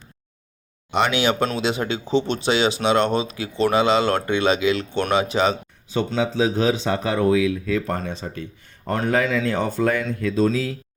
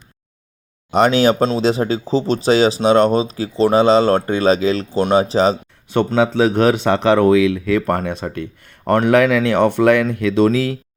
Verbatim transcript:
आणि आपण उद्यासाठी खूप उत्साही असणार आहोत की कोणाला लॉटरी लागेल, कोणाच्या स्वप्नातलं घर साकार होईल हे पाहण्यासाठी. ऑनलाईन आणि ऑफलाईन हे दोन्ही